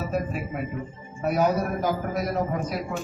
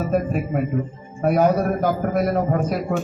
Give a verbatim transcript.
treatment ನಾವು ಯಾವ್ದಾದ್ರು doctor ಮೇಲೆ ನಾವು ಭರವಸೆ ಇಟ್ಕೊಂಡು